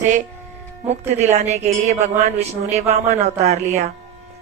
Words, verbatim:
से मुक्ति दिलाने के लिए भगवान विष्णु ने वामन अवतार लिया।